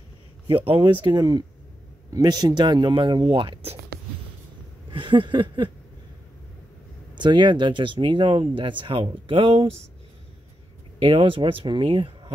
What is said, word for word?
You're always gonna mission done no matter what. So yeah, that's just me though. That's how it goes. It always works for me.